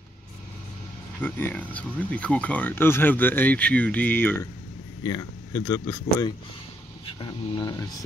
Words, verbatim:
But yeah, it's a really cool car. It does have the H U D or, yeah, heads up display. Which I'm not